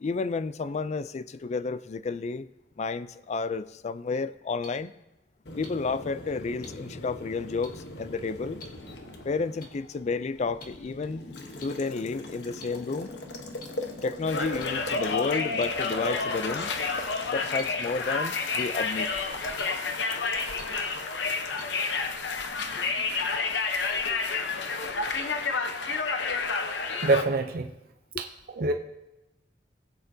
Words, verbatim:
Even when someone sits together physically, minds are somewhere online. People laugh at uh, reels instead of real jokes at the table. Parents and kids barely talk even though they live in the same room. Technology unites the world but divides the room. That hurts more than we admit. Definitely.